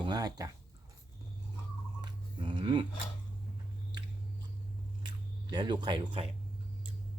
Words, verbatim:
ง่ายจ้ะอืมเดี๋ยวดูไข่ดูไข่